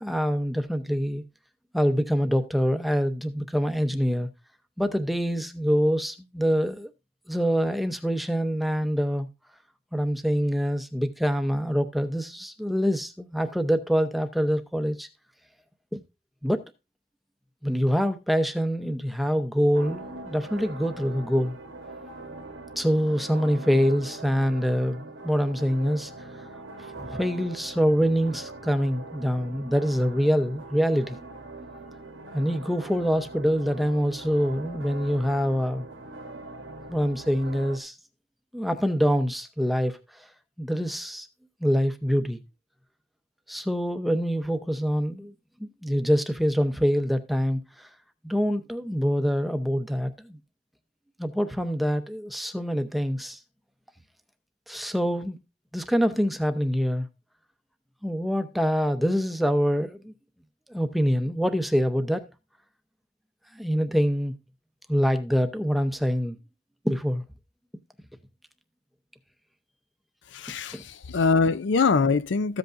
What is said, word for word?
Um, definitely, I'll become a doctor. I'll d- become an engineer. But the days goes, the the inspiration and uh, what I'm saying is become a doctor. This is less after the twelfth, after the college. But when you have passion, you have goal, definitely go through the goal. So somebody fails, and uh, what I'm saying is fails or winnings coming down. That is the real reality. And you go for the hospital that time also when you have uh, what I'm saying is up and downs life. There is life beauty. So when you focus on you just faced on fail that time, don't bother about that. Apart from that, so many things. So this kind of things happening here. What uh, this is our opinion. What do you say about that? Anything like that? What I'm saying before. Uh, yeah, I think